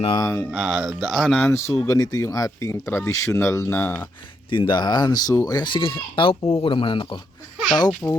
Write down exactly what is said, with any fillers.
ng uh, daanan. So ganito yung ating traditional na tindahan. So ayan, sige, tao po ko naman ako. Tao po.